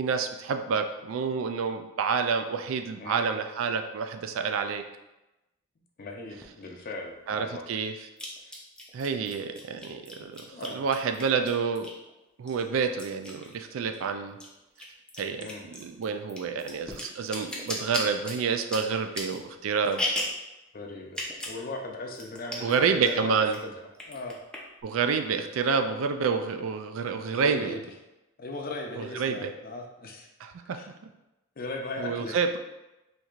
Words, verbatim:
في ناس بتحبك، مو إنه بعالم وحيد بعالم إمم، لحالك ما حدا سائل عليك، ما هي بالفعل عرفت آه، كيف؟ هي هي يعني الواحد بلده هو بيته يعني بيختلف عن هي إمم، وين هو يعني إذا إذا متغرب هي اسمها غربة واغتراب غريبة، والواحد حس بنعمة وغريبة الغربة كمان بيفقدها، آه، وغريبة اغتراب وغربة وغ وغر وغريبة وغريبة، أيوه غريبة هي اسمها وغريبة هيك آه، غريبة هي أكلة، والغيب